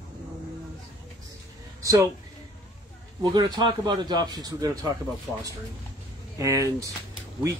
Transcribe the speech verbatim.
So we're going to talk about adoptions. We're going to talk about fostering. And we